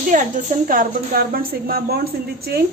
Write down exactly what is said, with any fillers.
The adjacent carbon carbon sigma bonds in the chain